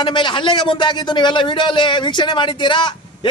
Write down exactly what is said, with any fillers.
ನನ್ನ ಮೇಲೆ ಹಲ್ಲೆಗೆ ಮುಂದಾಗಿದ್ದು ನೀವೆಲ್ಲ ವಿಡಿಯೋ ವೀಕ್ಷಣೆ ಮಾಡಿದ್ದೀರಾ.